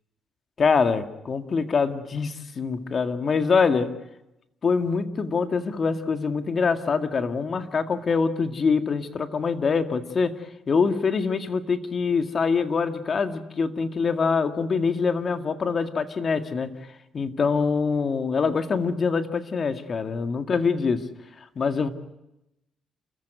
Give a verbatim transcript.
Cara, complicadíssimo, cara. Mas olha, foi muito bom ter essa conversa com você, muito engraçado, cara. Vamos marcar qualquer outro dia aí pra gente trocar uma ideia, pode ser? Eu, infelizmente, vou ter que sair agora de casa, porque eu tenho que levar. Eu combinei de levar minha avó pra andar de patinete, né? Então, ela gosta muito de andar de patinete, cara. Eu nunca vi disso. Mas eu